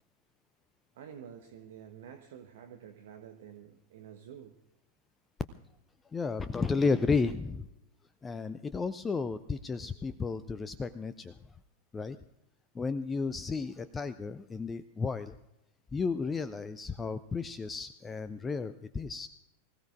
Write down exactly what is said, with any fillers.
animals in their natural habitat rather than in a zoo. Yeah, totally agree. And it also teaches people to respect nature, right? When you see a tiger in the wild, you realize how precious and rare it is.